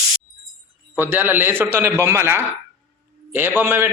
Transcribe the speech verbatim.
పొద్దున్న లేసుడుతోనే బొమ్మలా? ఏ బొమ్మ